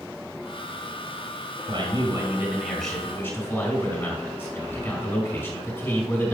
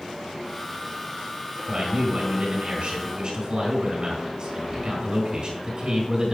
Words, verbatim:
But I knew I needed an airship in which to fly over the mountains and pick out the location of the cave where the